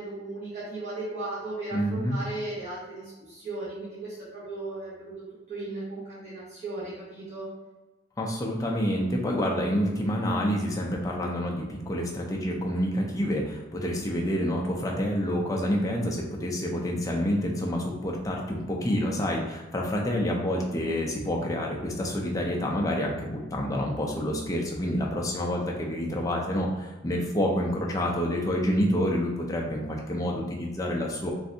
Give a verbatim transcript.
comunicativo adeguato per Mh-mh. affrontare le altre discussioni. Quindi questo è proprio è venuto tutto in concatenazione, capito? Assolutamente. Poi guarda, in ultima analisi, sempre parlando, no, di piccole strategie comunicative, potresti vedere, no, tuo fratello cosa ne pensa, se potesse potenzialmente, insomma, supportarti un pochino, sai, fra fratelli a volte si può creare questa solidarietà, magari anche buttandola un po' sullo scherzo, quindi la prossima volta che vi ritrovate, no, nel fuoco incrociato dei tuoi genitori, lui potrebbe in qualche modo utilizzare la sua